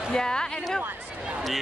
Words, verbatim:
Yeah, and who?